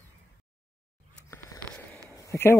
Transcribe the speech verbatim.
Okay, well